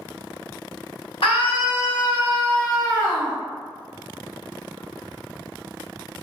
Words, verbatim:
(no speech)